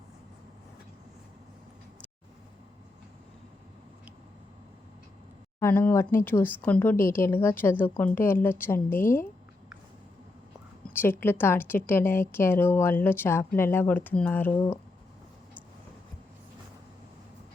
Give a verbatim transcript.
మనం వాటిని చూసుకుంటూ డీటెయిల్గా చదువుకుంటూ వెళ్ళొచ్చండి. చెట్లు తాటి చెట్టు ఎలా ఎక్కారు, వాళ్ళు చేపలు ఎలా పడుతున్నారు,